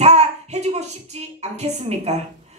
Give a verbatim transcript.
다 해주고 싶지 않겠습니까?